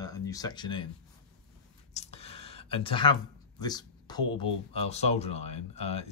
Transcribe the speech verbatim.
a new section in. And to have this portable uh, soldering iron uh,